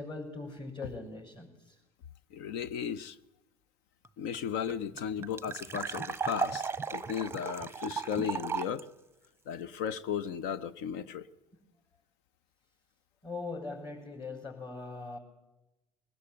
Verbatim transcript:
to future generations. It really is. It makes you value the tangible artifacts of the past, the things that are physically endured, like the frescoes in that documentary. Oh, definitely. There's the uh,